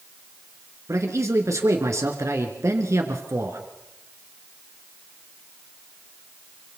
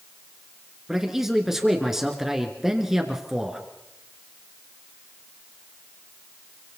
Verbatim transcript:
But I can easily persuade myself that I have been here before.